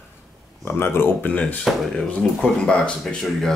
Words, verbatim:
I'm not gonna open this, but it was a little cooking box to make sure you guys